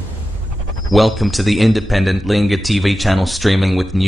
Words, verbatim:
Welcome to the Independent Linga T V channel streaming with news.